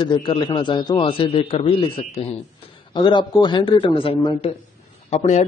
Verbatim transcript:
देखकर लिखना चाहें तो वहां से देखकर भी लिख सकते हैं। अगर आपको हैंड रिटन असाइनमेंट अपने